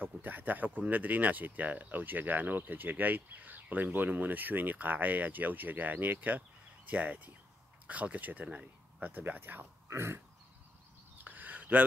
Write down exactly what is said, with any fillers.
حكم تحت حكم ندري ناشيت أو جيجانو كجيجاي بلين بون من الشويني قاعية جي أو جيجانيك تياتي خلق شتناوي بطبيعة حال